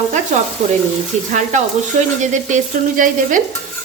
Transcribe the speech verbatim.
লঙ্কা chop করে নিয়েছি। ঝালটা অবশ্যই নিজেদের টেস্ট অনুযায়ী দেবেন।